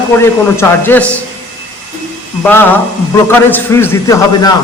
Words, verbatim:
করে কোনো চার্জেস বা ব্রোকারেজ ফিস দিতে হবে না।